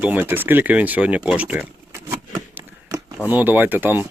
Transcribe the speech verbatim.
Думаєте, скільки він сьогодні коштує? А ну, давайте там